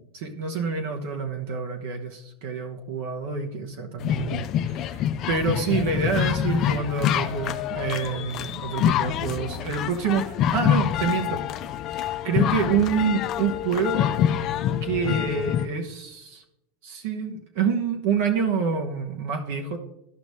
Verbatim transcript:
Sí, no se me viene otro a la mente ahora que hayas, que haya jugado y que sea tan bueno. Pero sí, la idea es ir jugando a poco eh, otro tipo de juegos. El próximo. Ah, no, te miento. Creo que un, un juego que es. Sí, es un, un año más viejo.